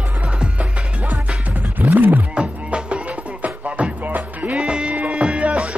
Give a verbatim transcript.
Yes,